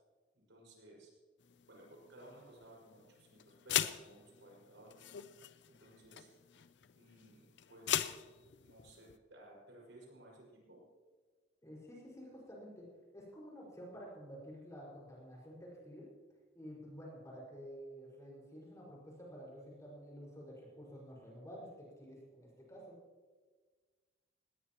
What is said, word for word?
Entonces, bueno, cada uno costaba como ochocientos pesos, como unos cuarenta dólares. Entonces, pues, no sé, ¿te refieres como a ese tipo? Eh, sí, sí, sí, justamente. Es como una opción para combatir la contaminación textil y, pues bueno, para que reducir, es una propuesta para reducir también el uso de recursos no renovables, textiles en este caso.